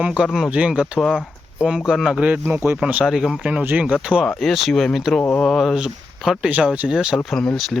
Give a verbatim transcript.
ઓમકારનું ઝીંક અથવા ઓમકારના ગ્રેડનું કોઈ પણ સારી કંપનીનું ઝીંક અથવા એ સિવાય મિત્રો ફર્ટિસ આવે છે જે સલ્ફર મિલ્સ